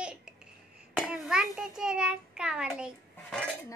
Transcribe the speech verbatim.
వంట చేయడానికి కావాలి.